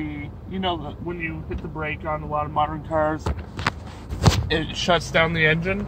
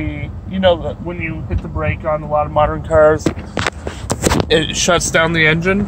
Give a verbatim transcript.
You know that when you hit the brake on a lot of modern cars, it shuts down the engine.